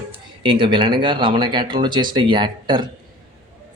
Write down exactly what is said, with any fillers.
ఇంకా విలన్గా రమణ క్యారెక్టర్లో చేసిన యాక్టర్